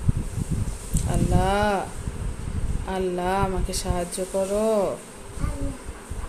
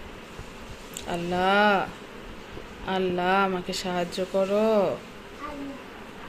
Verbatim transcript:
আল্লাহ আল্লাহ আমাকে সাহায্য করো।